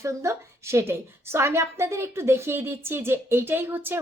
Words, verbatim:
পছন্দ সেটাই। সো আমি আপনাদের একটু দেখিয়ে দিচ্ছি যে এইটাই হচ্ছে